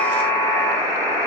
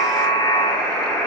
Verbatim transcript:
(no speech)